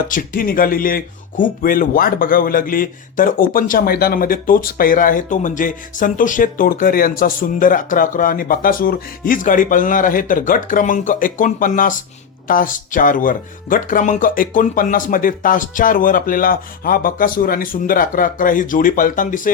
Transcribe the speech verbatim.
चिठ्ठी निघालेली आहे, खूप वेळ वाट बघावी लागली, तर ओपनच्या मैदानामध्ये तोच पैरा आहे, तो म्हणजे संतोष शेठ तोडकर यांचा सुंदर अकरा अकरा आणि बकासूर हीच गाडी पळणार आहे. तर गट क्रमांक एकोणपन्नास तास चार वर गट क्रमांक एकोणपन्नास मध्ये तास चार वर आपल्याला हा बकासूर आणि सुंदर अकरा अकरा ही जोडी पळताना दिसेल.